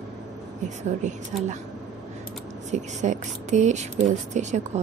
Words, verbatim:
eh sorry salah zigzag stitch, fill stitch je